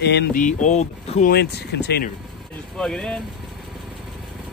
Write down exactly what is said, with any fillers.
in the old coolant container. Just plug it in.